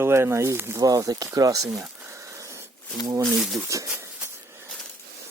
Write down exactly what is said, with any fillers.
Зелена і два такі красення. Тому вони йдуть.